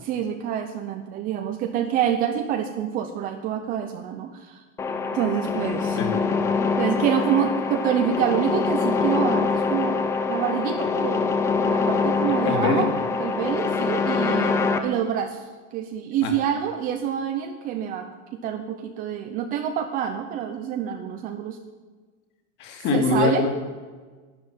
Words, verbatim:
Sí, ese cabezón, entonces digamos, ¿qué tal que a Elga sí parezca un fósforo ahí toda cabezona, ¿no? Entonces, pues, Sí. entonces quiero como tonificar, lo único que sí quiero bajar es como la barriguita, la parte como de ¿El abajo, pene? el pene, sí, y, y los brazos, que sí, y si Ah, algo, y eso va a venir que me va a quitar un poquito de, no tengo papá, ¿no? Pero a veces en algunos ángulos se algunos sale, ángulos.